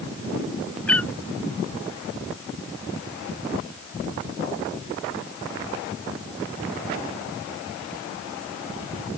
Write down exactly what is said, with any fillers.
(no speech)